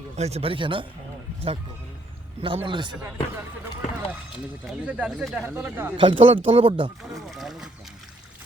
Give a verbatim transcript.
আচ্ছা বাড়ি খেয়ে না যাক নাম লইছে খালি তলার তলার পড়টা